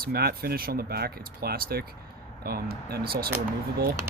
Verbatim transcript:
It's matte finish on the back. It's plastic, um, and it's also removable.